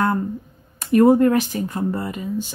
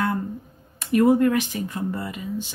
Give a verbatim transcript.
Um, you will be resting from burdens